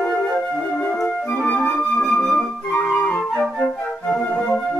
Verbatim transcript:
(no speech)